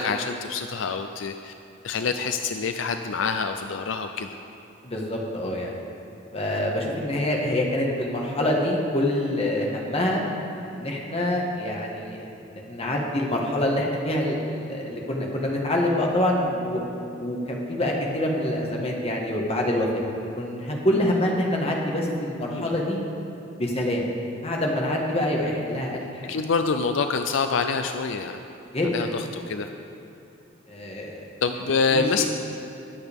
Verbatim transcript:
عشان تبسطها أو ت تخلّيها تحس إن هي في حد معاها أو في ضهرها وكده. بالضبط آه يعني، فباشوف إن هي هي كانت في المرحلة دي كل هَمّها إن إحنا يعني ن نعدّي المرحلة اللي إحنا فيها ال اللي كنا كنا بنتعلّم بقى طبعًا و وكان في بقى كثيرًا من الأزمات يعني بعد الوفاة، كن ه كل هَمّها إن إحنا نعدّي بس المرحلة دي بسلام، بعد أمّا نعدّي بقى يبقى يحِل لها ألف حل. أكيد برضه الموضوع كان صعب عليها شوية يعني، عليها جدًا. ضغط وكده. آآ طب كان مثلًا في